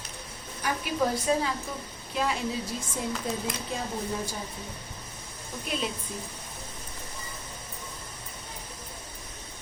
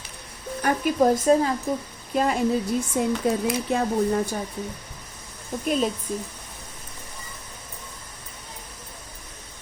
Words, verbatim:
आपके पर्सन आपको क्या एनर्जी सेंड कर रहे हैं, क्या बोलना चाहते हैं। Okay, let's see.